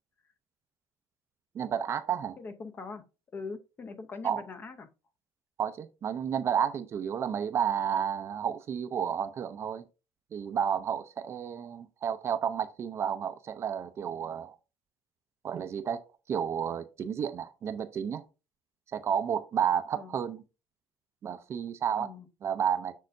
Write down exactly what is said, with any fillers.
Nhân vật ác á hả? Cái này không có à? Ừ, cái này không có nhân có. vật nào ác à? Có chứ, nói nhân vật ác thì chủ yếu là mấy bà hậu phi của hoàng thượng thôi. Thì bà hoàng hậu sẽ theo theo trong mạch phim, bà hoàng hậu sẽ là kiểu gọi là gì ta, kiểu chính diện à, nhân vật chính nhé. Sẽ có một bà thấp ừ. hơn, bà phi sao á, ừ. là bà này